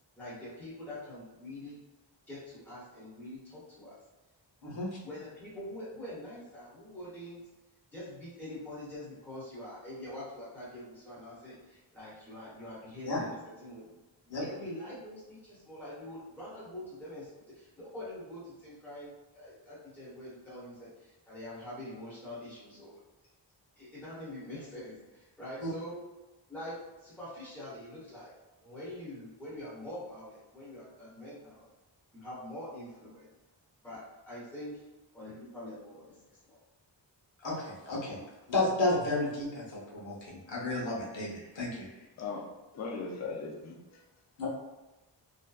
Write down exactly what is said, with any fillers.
Like the people that can really get to us and really talk to us. Mm-hmm. Where the people who are, who are nicer, who wouldn't just beat anybody just because you are, if you want to attack them, this one, I'll say, like you are, you are behaving yeah. in a certain way. Yep. Yeah, we like those teachers more. Like we would rather go to them and nobody will go to Tim crying. That teacher will tell him that I am having emotional issues, so it, it doesn't even make sense, right? Mm-hmm. So, like superficially, it looks like when you when you are more violent, when you are judgmental, you have more influence. But I think on a deeper level, it's, it's not. Okay, okay. That's that's very deep and thought provoking. I really love it, David. Thank you. Um, what is that? No.